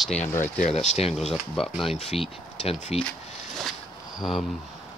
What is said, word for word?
stand right there. That stand goes up about nine feet, ten feet. Um,